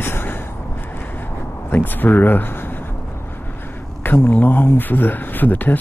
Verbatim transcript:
Thanks for uh, coming along for the for the test.